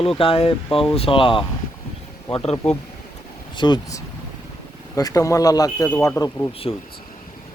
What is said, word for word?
चालू काय पावसाळा, वॉटरप्रूफ शूज कस्टमरला लागतात. Waterproof shoes